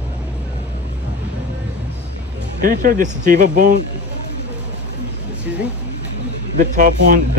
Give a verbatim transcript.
Can you show the sativa bone? Excuse me? The top one.